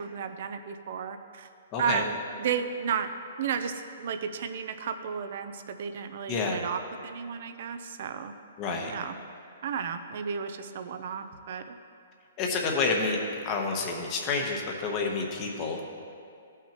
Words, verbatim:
who have done it before. Um, Okay. they not, you know, just like attending a couple events, but they didn't really hit it Yeah. off with anyone, I guess. So, you Right. know, I don't know. Maybe it was just a one off, but It's a good way to meet, I don't wanna say meet strangers, but good way to meet people.